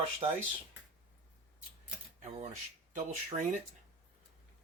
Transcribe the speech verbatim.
crushed ice, and we're going to double strain it